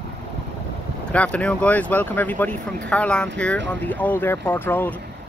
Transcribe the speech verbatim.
Good afternoon guys, welcome everybody from Carland here on the Old Airport Road